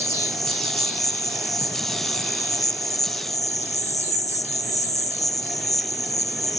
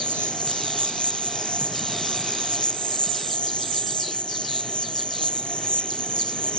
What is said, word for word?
(no speech)